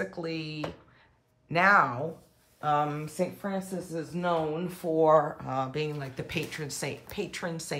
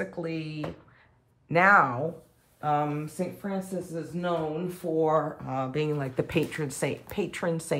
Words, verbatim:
basically now um, Saint Francis is known for uh, being like the patron saint, patron saint